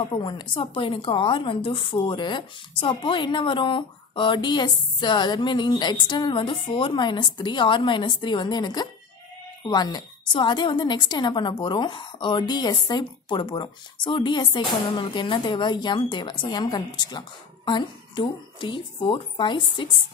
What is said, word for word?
அப்போ ஒன்று. ஸோ அப்போ எனக்கு ஆர் வந்து ஃபோரு. ஸோ அப்போது என்ன வரும், டிஎஸ் தட் மீன் எக்ஸ்டர்னல் வந்து four minus three, R minus three வந்து எனக்கு ஒன்று. ஸோ அதே வந்து நெக்ஸ்ட் என்ன பண்ண போகிறோம், டிஎஸ்ஐ போட போகிறோம். ஸோ டிஎஸ்ஐக்கு வந்து நம்மளுக்கு என்ன தேவை, எம் தேவை. So M கண்டுபிடிச்சிக்கலாம். One two three four five six